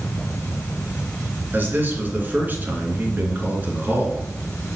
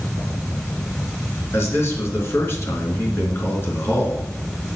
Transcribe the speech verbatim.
as this was the first time he'd been called to the hall.